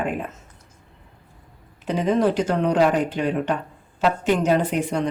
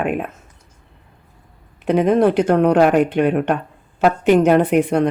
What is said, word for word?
അറിയില്ല. ഇതിനത് നൂറ്റി തൊണ്ണൂറ് ആ റേറ്റിൽ വരും കേട്ടോ. പത്ത് ഇഞ്ചാണ് സൈസ് വന്നത്.